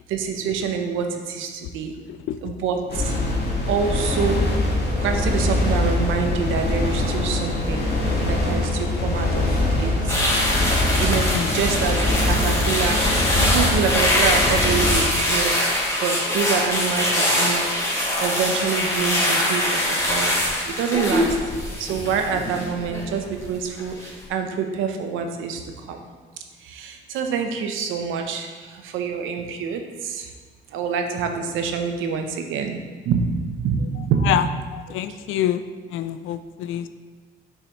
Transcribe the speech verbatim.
the situation and what it is today. But also, gratitude is something that reminds you that there is still something that can still come out of it. You know, just as the caterpillar, people that are always there, but these are animals that you know, eventually bring to it doesn't last. So right at that moment, just be grateful and prepare for what is to come. So thank you so much for your inputs. I would like to have this session with you once again. Yeah, thank you, and hopefully